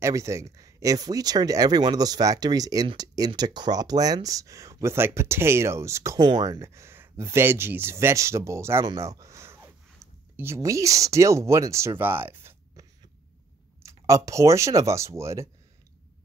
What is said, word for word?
everything. If we turned every one of those factories in, into croplands with, like, potatoes, corn, veggies, vegetables, I don't know, we still wouldn't survive. A portion of us would.